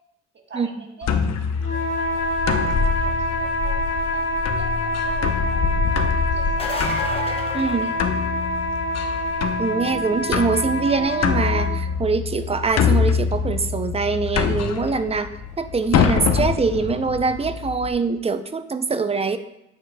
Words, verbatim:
Hmm. Ừ. Ừ, nghe giống chị hồi sinh viên ấy, nhưng mà hồi đấy chị có à chị hồi đấy chị có quyển sổ dày nè, thì mỗi lần là thất tình hay là stress gì thì mới lôi ra viết thôi, kiểu chút tâm sự vào đấy.